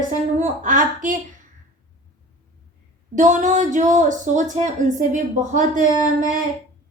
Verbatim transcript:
प्रसन्न हूँ। आपके दोनों जो सोच है उनसे भी बहुत मैं